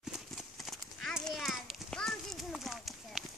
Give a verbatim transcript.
Ave, ave. Vamos sentir no palco, certo?